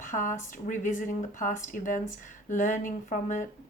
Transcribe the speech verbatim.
past, revisiting the past events, learning from it,